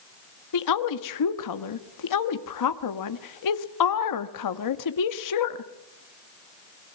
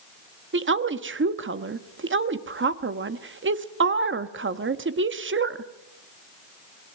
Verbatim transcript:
The only true color, the only proper one, is our color, to be sure.